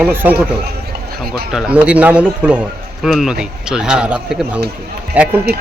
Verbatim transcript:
হলো সংকটতলা সংকটতলা নদীর নাম হলো ফুলহর ফুলন নদী চলছে হ্যাঁ রাত থেকে ভাঙন চলছে এখন কি